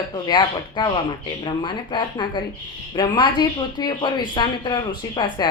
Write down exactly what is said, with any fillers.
તો વ્યાપ અટકાવવા માટે બ્રહ્માને પ્રાર્થના કરી. બ્રહ્માજી પૃથ્વી ઉપર વિશ્વામિત્ર ઋષિ પાસે